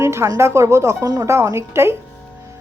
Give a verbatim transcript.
ঠান্ডা করব তখন ওটা অনেকটাই